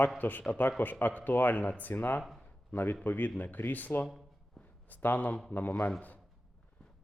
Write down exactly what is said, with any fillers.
також, а також актуальна ціна на відповідне крісло станом на момент